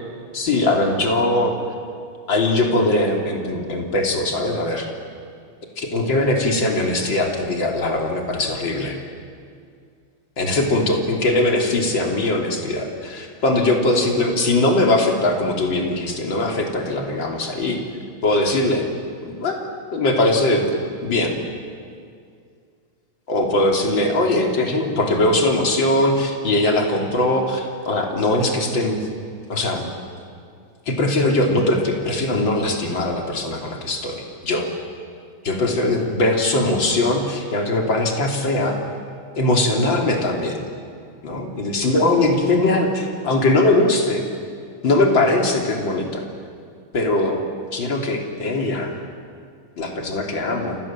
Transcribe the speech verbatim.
Sí, a ver, yo ahí yo pondría en, en- en pesos, ¿sabes? A ver, ¿qué- ¿en qué beneficia mi honestidad que diga, la verdad me parece horrible? En ese punto, ¿en qué le beneficia mi honestidad? Cuando yo puedo simplemente, si no me va a afectar, como tú bien dijiste, no me afecta que la tengamos ahí, puedo decirle, "Bueno, pues me parece bien". O puedo decirle, oye, ¿qué? Porque veo su emoción y ella la compró. Ahora, no es que estén, o sea, ¿qué prefiero yo? No prefiero, prefiero no lastimar a la persona con la que estoy. Yo. Yo prefiero ver su emoción y aunque me parezca fea, emocionarme también, ¿no? Y decir, oye, qué genial, aunque no me guste, no me parece que es bonita, pero quiero que ella, la persona que amo,